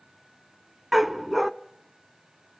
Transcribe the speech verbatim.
(no speech)